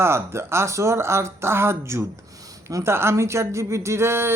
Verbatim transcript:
আসর আর তাহাজ্জুদ তা আমি চ্যাট জিপিটিরে